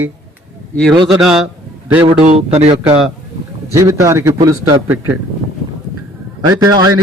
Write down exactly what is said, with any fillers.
ఈ రోజున దేవుడు తన యొక్క జీవితానికి ఫుల్ స్టాప్ పెట్టాడు. అయితే ఆయన